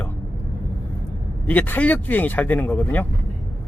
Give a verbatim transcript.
이게 탄력 주행이 잘 되는 거거든요.